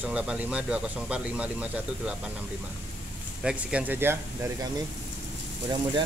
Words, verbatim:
nol delapan lima dua nol empat lima lima satu delapan enam lima. Baik, sekian saja dari kami. Mudah-mudahan